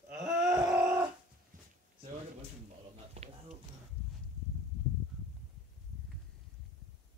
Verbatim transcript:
Ah! Is there like a bunch of mud on that? Help.